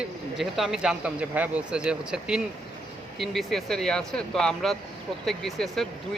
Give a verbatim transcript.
যেহেতু আমি জানতাম যে ভাইয়া বলছে যে হচ্ছে তিন তিন বিসিএস এর ইয়ে আছে, তো আমরা প্রত্যেক বিসিএস এর দুই